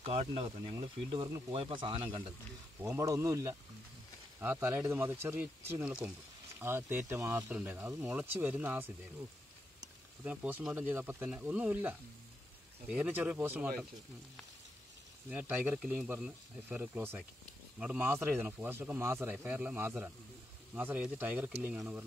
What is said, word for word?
കാട്ടിൻ്റെ അകത്ത് ഞങ്ങൾ ഫീൽഡ് വർക്കിന് പോയപ്പോൾ സാധനം കണ്ടത്. പോകുമ്പോൾ ഒന്നുമില്ല. ആ തലയെടുത്ത് മതി ചെറിയ ഇച്ചിരി നിലക്കൊമ്പ് ആ തേറ്റ മാത്രം ഉണ്ടായിരുന്നു. അത് മുളച്ച് വരുന്ന ആ സ്ഥിതിയായിരുന്നു. അപ്പോൾ ഞാൻ പോസ്റ്റ്മോർട്ടം ചെയ്ത് അപ്പം തന്നെ ഒന്നുമില്ല. പേരിന് ചെറിയ പോസ്റ്റ്മോർട്ടം. ഞാൻ ടൈഗർ കില്ലിങ് പറഞ്ഞ് എഫ്ഐആർ ക്ലോസ് ആക്കി. അവിടെ മാസർ എഴുതണം. ഫോറസ്റ്റൊക്കെ മാസർ എഫ്ഐആറിലെ മാസറാണ്. മാസർ എഴുതി ടൈഗർ കില്ലിംഗ് ആണ് പറഞ്ഞത്.